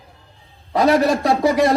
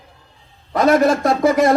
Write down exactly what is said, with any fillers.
अलग अलग तबकों के